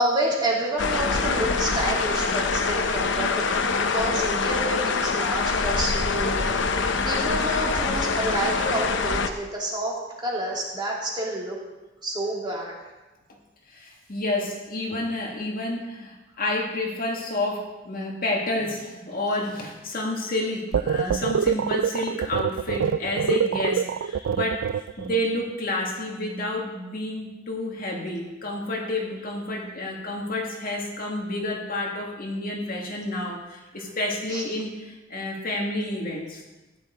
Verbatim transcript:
uh, where everyone wants to look stylish but still comfortable because reality is much more superior. Designer choose a light outfits with the soft colors that still look so grand. Yes, even uh, even I prefer soft uh, petals or some silk, uh, some simple silk outfit as a guest, but they look classy without being too heavy. Comfortable, comfort, uh, comforts has come bigger part of Indian fashion now, especially in uh, family events.